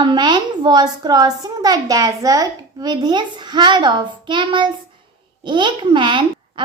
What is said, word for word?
A man was crossing the desert with his herd of camels. एक man